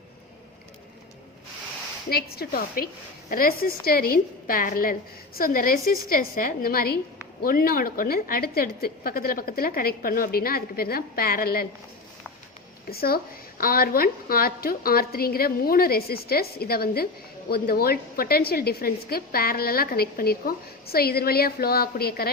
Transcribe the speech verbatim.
Next topic resistor இன் parallel. So இந்த ரெசிஸ்டர்ஸை இந்த மாதிரி ஒன்றோட ஒன்று அடுத்தடுத்து பக்கத்தில் பக்கத்தில் கனெக்ட் பண்ணோம் அப்படின்னா அதுக்கு பேர் தான் parallel. So R one R two R த்ரீங்கிற மூணு ரெசிஸ்டர்ஸ் இதை வந்து இந்த வோல்ட் பொட்டன்ஷியல் டிஃப்ரென்ஸ்க்கு பேரலாக கனெக்ட் பண்ணியிருக்கோம். ஸோ இதன் வழியாக ஃப்ளோ ஆகக்கூடிய கரண்ட்